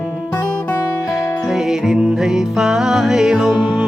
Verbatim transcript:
ให้ดินให้ฟ้าให้ลม